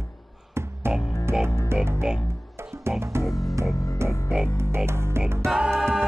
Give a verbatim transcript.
(no speech)